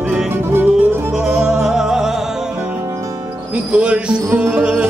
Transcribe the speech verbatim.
din Cuba, cu-și